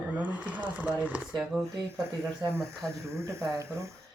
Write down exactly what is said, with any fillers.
ਉਹਨਾਂ ਨੂੰ ਇਤਿਹਾਸ ਬਾਰੇ ਦੱਸਿਆ ਕਰੋ ਅਤੇ ਫਤਿਹਗੜ੍ਹ ਸਾਹਿਬ ਮੱਥਾ ਜ਼ਰੂਰ ਟਿਕਾਇਆ ਕਰੋ।